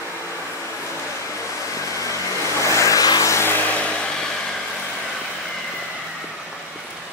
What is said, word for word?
(no speech)